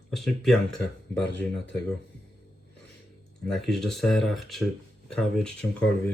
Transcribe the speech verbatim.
właśnie piankę bardziej na tego. Na jakichś deserach, czy kawie, czy czymkolwiek.